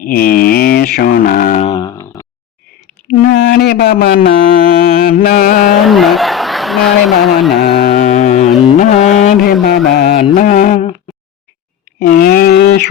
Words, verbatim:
এসো না না রে বাবা না না না না রে বাবা না না রে বাবা না এসো